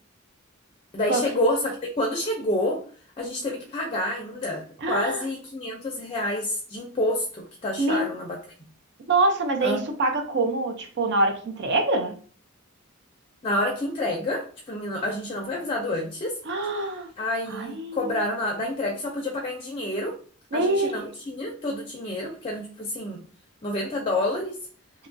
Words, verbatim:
Daí Quanto? chegou, só que quando chegou, a gente teve que pagar ainda quase quinhentos reais de imposto que taxaram na bateria. Nossa, mas aí ah. isso paga como? Tipo, na hora que entrega? Na hora que entrega, tipo, a gente não foi avisado antes. Aí Ai. cobraram na, na entrega, só podia pagar em dinheiro. A Ei. gente não tinha todo o dinheiro, porque eram, tipo assim, noventa dólares.